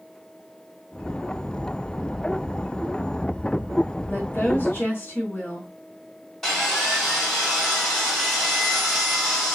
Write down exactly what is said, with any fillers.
Let those jest who will.